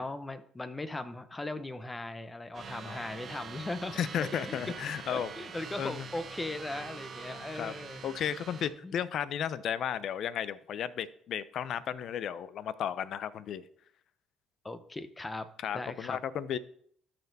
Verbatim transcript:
มันมันไม่ทำเขาเรียกว่า new high อะไร all time high ไม่ทำมันก็โอเคนะอะไรเงี้ยโอเคครับคุณพี่เรื่องพาร์ทนี้น่าสนใจมากเดี๋ยวยังไงเดี๋ยวขออนุญาตเบรกเบรกเข้าน้ำแป๊บนึงแล้วเดี๋ยวเรามาต่อกันนะครับคุณพี่โอเคครับครับขอบคุณมากครับคุณพี่